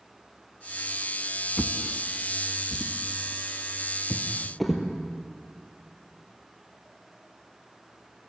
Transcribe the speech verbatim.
(no speech)